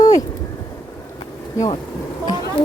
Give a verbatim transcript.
ยยอด